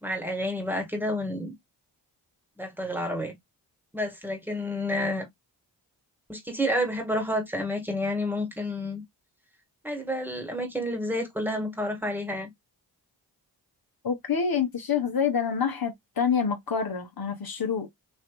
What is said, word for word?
مع الأغاني بقى كده وندغدغ العربية. بس لكن آه، مش كتير قوي بحب اروح اقعد في اماكن، يعني ممكن عادي بقى الاماكن اللي في زايد كلها متعرف عليها يعني. اوكي، انت الشيخ زايد، انا الناحية التانية مقرة، انا في الشروق.